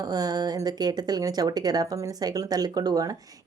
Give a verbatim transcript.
എന്തൊക്കെ ഏറ്റത്തിൽ ഇങ്ങനെ ചവിട്ടി കയറുക. അപ്പം പിന്നെ സൈക്കിളും തള്ളിക്കൊണ്ട് പോവുകയാണ്.